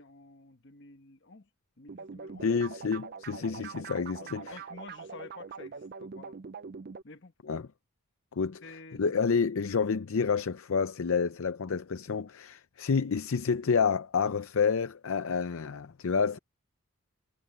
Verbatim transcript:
En deux mille onze. Si, si, si, si, si, si, ça existait. Donc moi, je savais pas que ça existait. Voilà. Mais bon, Ah, écoute, c'est... le- allez, j'ai envie de dire à chaque fois, c'est la, c'est la grande expression. Si, si c'était à, à refaire, euh, euh, tu vois,